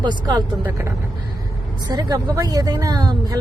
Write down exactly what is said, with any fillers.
Bus కాలుతుంది అక్కడ. సరే గబగబా ఏదైనా